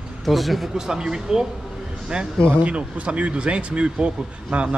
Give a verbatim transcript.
Então, o cubo já... custa mil e pouco, né? Uhum. Aqui no, custa mil e duzentos, mil e pouco na, na